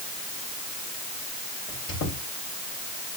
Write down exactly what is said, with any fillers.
(no speech)